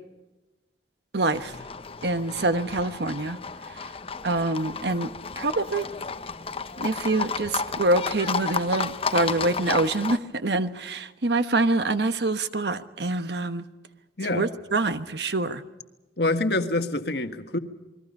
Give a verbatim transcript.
life in Southern California, um, and probably if you just were okay to moving a little farther away from the ocean, then you might find a, a nice little spot, and um, it's yeah. worth trying for sure. Well, I think that's that's the thing in conclusion.